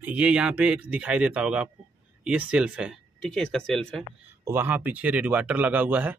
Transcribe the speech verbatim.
ये यहाँ पे दिखाई देता होगा आपको, ये सेल्फ है, ठीक है, इसका सेल्फ है। वहाँ पीछे रेडिएटर लगा हुआ है,